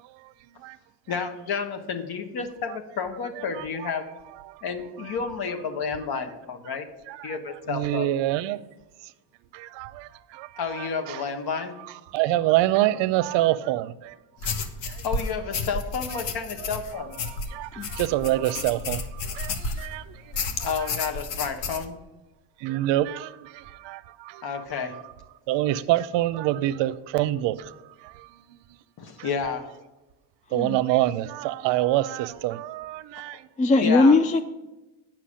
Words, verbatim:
Now, Jonathan, do you just have a Chromebook or do you have, and you only have a landline phone, right? You have a cell phone? Yeah. Oh, you have a landline? I have a landline and a cell phone. Oh, you have a cell phone? What kind of cell phone? Just a regular cell phone. Oh, not a smartphone? Nope. Okay. The only smartphone would be the Chromebook. Yeah. The one I'm on is the iOS system. Is that yeah. your music?